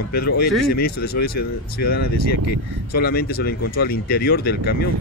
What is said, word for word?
Pedro, hoy el ¿Sí? viceministro de Seguridad Ciudadana decía que solamente se lo encontró al interior del camión.